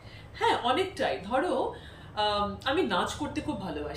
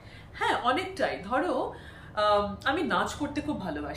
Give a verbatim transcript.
হ্যাঁ অনেকটাই। ধরো আমি নাচ করতে খুব ভালোবাসি,